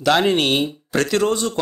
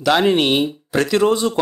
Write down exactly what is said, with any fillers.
దానిని ప్రతిరోజు